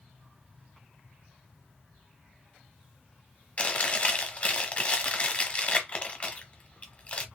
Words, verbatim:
(no speech)